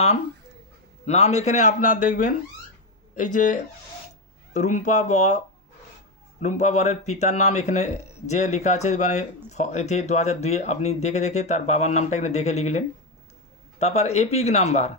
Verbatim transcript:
নাম নাম এখানে আপনার দেখবেন এই যে রুম্পা বর রুম্পা বরের পিতার নাম এখানে যে লেখা আছে মানে এতে দু হাজার দুই আপনি দেখে দেখে তার বাবার নামটা এখানে দেখে লিখলেন। তারপর এপিক নাম্বার